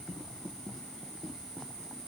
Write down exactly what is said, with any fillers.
(no speech)